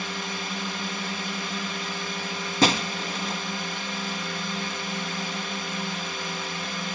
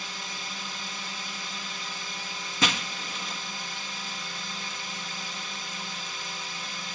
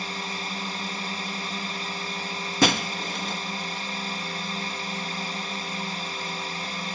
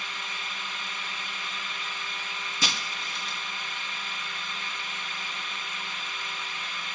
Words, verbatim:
(no speech)